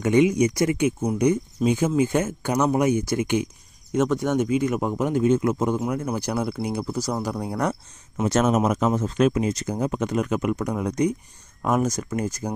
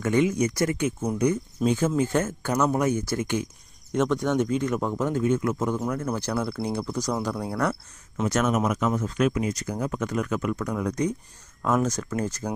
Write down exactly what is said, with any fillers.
எச்சரிக்கை கூண்டு மிக மிக கனமழை எச்சரிக்கை. இதை பற்றி தான் இந்த வீடியோவில் பார்க்க போகிறோம். இந்த வீடியோக்குள்ளே போகிறதுக்கு முன்னாடி நம்ம சேனலுக்கு நீங்கள் புதுசாக வந்திருந்தீங்கன்னா நம்ம சேனலை மறக்காமல் சப்ஸ்கிரைப் பண்ணி வச்சுக்கோங்க. பக்கத்தில் இருக்க பெல் பட்டன் அழுத்தி ஆன்லைன் செட் பண்ணி வச்சுக்கோங்க.